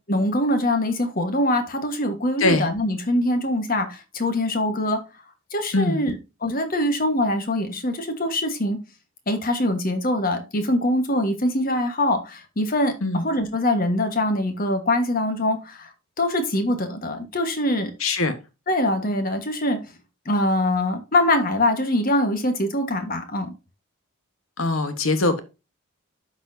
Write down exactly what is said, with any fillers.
农耕的这样的一些活动啊，它都是有规律的。对。那你春天种下，秋天收割，就嗯。是我觉得对于生活来说也是，就是做事情，诶，它是有节奏的。一份工作，一份兴趣爱好，一份嗯。或者说在人的这样的一个关系当中，都是急不得的。就是是。对的对的，就是，呃，慢慢来吧，就是一定要有一些节奏感吧，嗯。哦，节奏